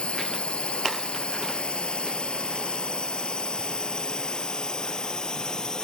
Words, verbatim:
(no speech)